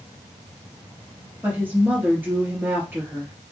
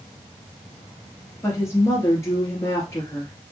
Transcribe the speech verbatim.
But his mother drew him after her.